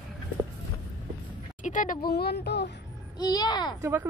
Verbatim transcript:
Itu ada bunglon tuh. Iya. Coba